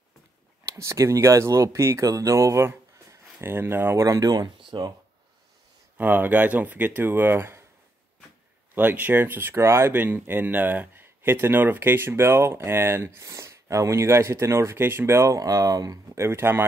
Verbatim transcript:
just giving you guys a little peek of the Nova and uh, what I'm doing. So, uh, guys, don't forget to uh, like, share, and subscribe, and and uh, hit the notification bell. And uh, when you guys hit the notification bell, um, every time I